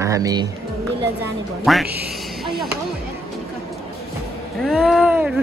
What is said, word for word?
हामी